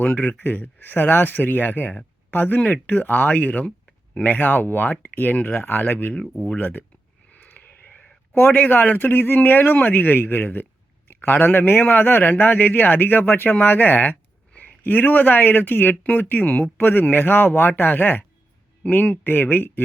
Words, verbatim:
ஒன்றுக்கு சராசரியாக பதினெட்டு ஆயிரம் மெகாவாட் என்ற அளவில் உள்ளது. கோடை காலத்தில் இது மேலும் அதிகரிக்கிறது. கடந்த மே மாதம் ரெண்டாம் தேதி அதிகபட்சமாக இருபதாயிரத்தி எட்நூற்றி முப்பது மெகாவாட்டாக மின் தேவை